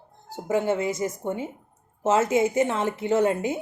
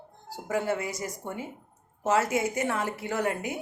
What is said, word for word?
శుభ్రంగా వేసేసుకొని, క్వాలిటీ అయితే నాలుగు కిలోలండి.